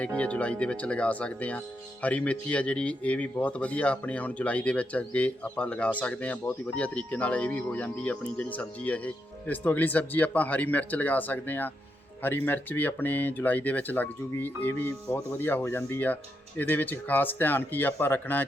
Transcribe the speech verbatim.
ਹੈਗੀ ਹੈ ਜੁਲਾਈ ਦੇ ਵਿੱਚ ਲਗਾ ਸਕਦੇ ਹਾਂ। ਹਰੀ ਮੇਥੀ ਹੈ ਜਿਹੜੀ ਇਹ ਵੀ ਬਹੁਤ ਵਧੀਆ ਆਪਣੀ ਹੁਣ ਜੁਲਾਈ ਦੇ ਵਿੱਚ ਅੱਗੇ ਆਪਾਂ ਲਗਾ ਸਕਦੇ ਹਾਂ, ਬਹੁਤ ਹੀ ਵਧੀਆ ਤਰੀਕੇ ਨਾਲ ਇਹ ਵੀ ਹੋ ਜਾਂਦੀ ਹੈ ਆਪਣੀ ਜਿਹੜੀ ਸਬਜ਼ੀ ਹੈ ਇਹ। ਇਸ ਤੋਂ ਅਗਲੀ ਸਬਜ਼ੀ ਆਪਾਂ ਹਰੀ ਮਿਰਚ ਲਗਾ ਸਕਦੇ ਹਾਂ। ਹਰੀ ਮਿਰਚ ਵੀ ਆਪਣੇ ਜੁਲਾਈ ਦੇ ਵਿੱਚ ਲੱਗ ਜੂਗੀ, ਇਹ ਵੀ ਬਹੁਤ ਵਧੀਆ ਹੋ ਜਾਂਦੀ ਆ। ਇਹਦੇ ਵਿੱਚ ਖਾਸ ਧਿਆਨ ਕੀ ਆਪਾਂ ਰੱਖਣਾ,